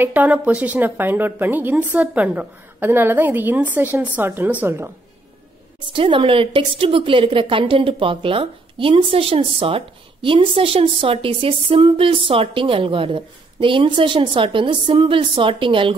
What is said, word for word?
கரெக்டான பொசிஷனை find out பண்ணி இன்சர்ட் பண்றோம். அதனாலதான் இது இன்சர்ஷன் சார்ட்னு சொல்றோம். நெக்ஸ்ட் நம்மளோட டெக்ஸ்ட் புக்ல இருக்கிற கண்டென்ட் பார்க்கலாம். Insertion chart. Insertion chart is a simple sorting algorithm. இந்த இன்சர்ஷன் சார்ட் வந்து சிம்பிள் சார்ட்டிங் அல்காரிதம்